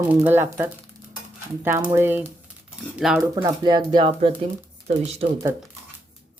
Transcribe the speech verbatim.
खमंग लागतात आणि त्यामुळे लाडू पण आपले अगदी अप्रतिम चविष्ट होतात.